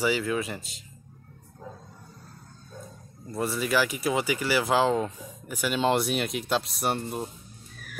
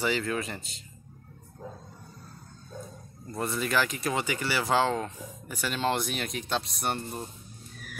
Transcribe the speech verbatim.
Aí, viu, gente? Vou desligar aqui que eu vou ter que levar o, esse animalzinho aqui que tá precisando do,